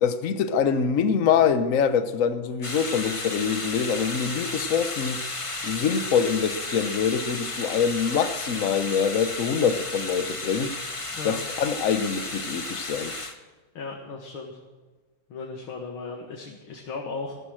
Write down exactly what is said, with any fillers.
Das bietet einen minimalen Mehrwert zu deinem sowieso schon luxuriösen Leben, aber wenn du die Ressourcen sinnvoll investieren würdest, würdest du einen maximalen Mehrwert für Hunderte von Leute bringen. Das Ja. kann eigentlich nicht ethisch sein. Ja, das stimmt. Bin ich voll dabei. Und ich, ich glaube auch,